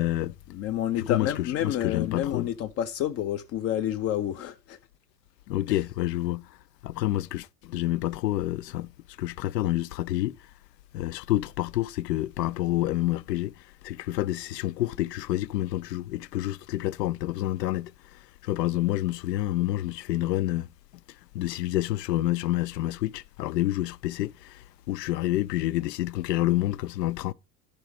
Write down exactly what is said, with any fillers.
Euh, même en étant, même, je, même, euh, même en n'étant pas sobre, je pouvais aller jouer à WoW. Ok, ouais, je vois. Après, moi, ce que j'aimais pas trop, euh, ce que je préfère dans les jeux de stratégie, euh, surtout au tour par tour, c'est que par rapport au MMORPG, c'est que tu peux faire des sessions courtes et que tu choisis combien de temps tu joues. Et tu peux jouer sur toutes les plateformes, t'as pas besoin d'internet. Tu vois, par exemple, moi, je me souviens, à un moment, je me suis fait une run de civilisation sur ma, sur ma, sur ma Switch. Alors au début, je jouais sur P C, où je suis arrivé, puis j'ai décidé de conquérir le monde comme ça dans le train.